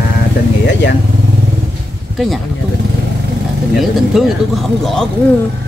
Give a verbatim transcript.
À, tình nghĩa vậy anh? Cái nhạc tôi, cái nhạc tình nghĩa tình thương thì tôi cũng không rõ, cũng